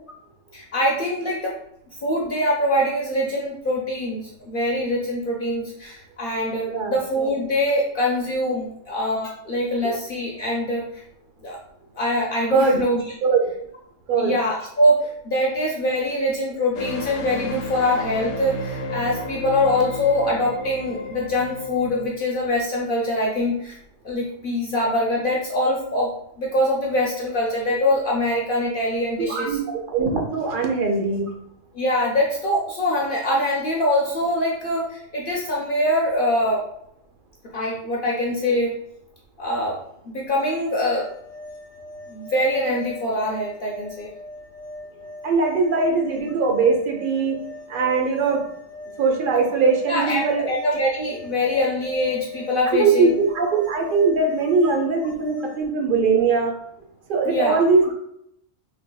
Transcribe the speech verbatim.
I think like the food they are providing is rich in proteins, very rich in proteins, and uh, Yeah. the food they consume, uh, like lassi and uh, I I don't Curd, know. curd, curd. Yeah, so that is very rich in proteins and very good for our health. As people are also adopting the junk food, which is a Western culture, I think, like pizza, burger. That's all f- of- because of the Western culture. That was American, Italian So dishes. unhealthy. It is so unhealthy. Yeah, that's so so un- unhealthy, and also like uh, it is somewhere. Uh, I what I can say, uh, becoming uh, very unhealthy for our health. I can say. And that is why it is leading to obesity and you know social isolation. Yeah, at, People at a very very early age, people are and then facing. people, I think, I think there are many younger people who are suffering from bulimia. So if Yeah. all these